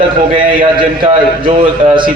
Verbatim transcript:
हो गए हैं या जिनका जो